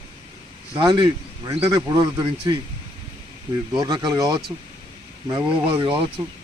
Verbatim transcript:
దాన్ని వెంటనే పునరుద్ధరించి మీ డోర్నకల్ కావచ్చు, మహబూబాబాద్ కావచ్చు,